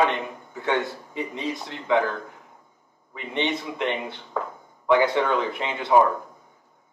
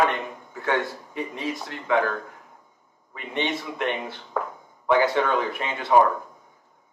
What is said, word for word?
because it needs to be better. We need some things. Like I said earlier, change is hard.